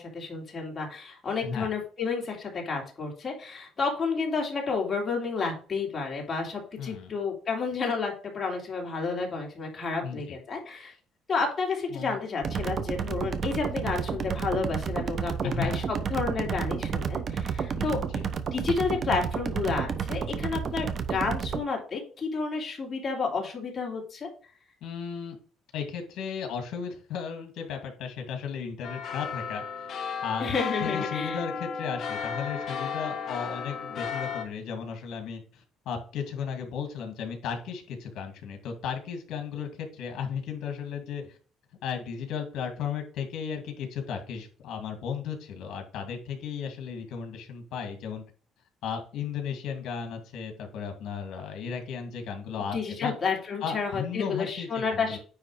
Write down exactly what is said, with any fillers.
একসাথে শুনছেন বা অনেক হ্যাঁ। ধরনের ফিলিংস একসাথে কাজ করছে, তখন কিন্তু আসলে একটা overwhelming লাগতেই পারে বা সবকিছু হুম। একটু কেমন যেন লাগতে পারে। অনেক সময় ভালো লাগে, অনেক সময় খারাপ উম জি। লেগে যায়। তো আপনার কাছে একটু হুম। জানতে চাচ্ছিলাম যে ধরুন এই যে আপনি গান শুনতে ভালোবাসেন এবং আপনি প্রায় হ্যাঁ। সব ধরনের গানই শোনেন। তো জি। ডিজিটাল যে প্ল্যাটফর্ম গুলা আছে, এখানে আপনার গান শোনাতে কি ধরনের সুবিধা বা অসুবিধা হচ্ছে? উম এক্ষেত্রে অসুবিধার যে ব্যাপারটা সেটা আসলে ইন্টারনেট না থাকা। আর যদি সুবিধার ক্ষেত্রে আসি তাহলে সুবিধা অ অনেক বেশি রকমেরই। যেমন আসলে আমি আ কিছুক্ষণ আগে বলছিলাম যে আমি টার্কিশ কিছু গান শুনি। তো টার্কিশ গানগুলোর ক্ষেত্রে আমি কিন্তু আসলে যে আ ডিজিটাল প্ল্যাটফর্ম এর থেকেই আরকি কিছু টার্কিশ আমার বন্ধু ছিল। আর তাদের থেকেই আসলে রিকমেন্ডেশন পাই। যেমন আ ইন্দোনেশিয়ান গান আছে, তারপরে আপনার আ ইরাকিয়ান যে গানগুলো আছে বা ডিজিটাল প্ল্যাটফর্ম আ ছাড়া হয়তো ভিন্ন এগুলো ভাষী যে শোনাটা স গানগুলো